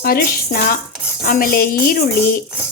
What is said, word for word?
ಅರಿಶಿನ, ಆಮೇಲೆ ಈರುಳ್ಳಿ,